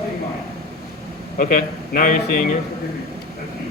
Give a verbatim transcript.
Okay, now you're seeing it.